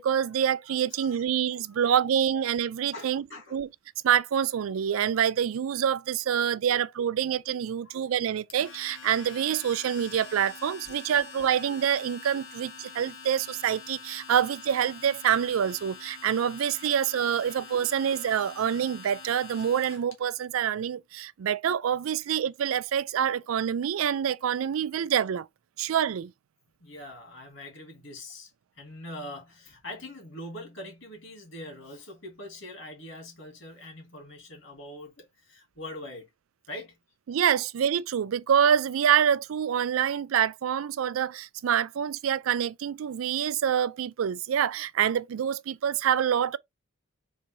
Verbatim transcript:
because they are creating reels, blogging, and everything through smartphones only. And by the use of this, uh, they are uploading it in YouTube and anything, and the way social media platforms which are providing the income which help their society, uh, which help their family also. And obviously, as uh, if a person is uh, earning better, the more and more persons are earning better, obviously it will affect our economy and the economy will develop surely. Yeah, I'm agree with this. And uh, I think global connectivity is there. Also, people share ideas, culture, and information about worldwide, right? Yes, very true. Because we are uh, through online platforms or the smartphones, we are connecting to various uh, peoples. Yeah, and the, those peoples have a lot